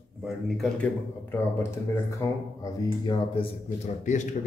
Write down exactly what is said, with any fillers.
निकल के अपना बर्तन में रखा हूँ। अभी यहाँ पे मैं थोड़ा टेस्ट करके